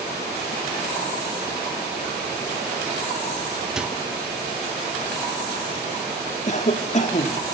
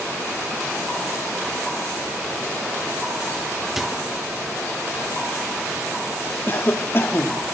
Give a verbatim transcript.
(no speech)